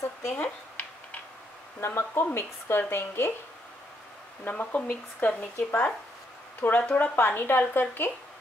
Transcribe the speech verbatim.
सकते हैं। नमक को मिक्स कर देंगे। नमक को मिक्स करने के बाद थोड़ा थोड़ा पानी डाल करके